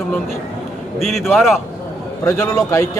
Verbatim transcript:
ఉంది. దీని ద్వారా ప్రజలలో ఐక్య